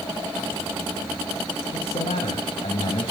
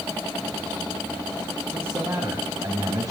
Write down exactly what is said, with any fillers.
What's the matter? I managed